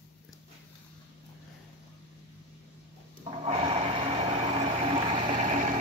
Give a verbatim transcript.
(no speech)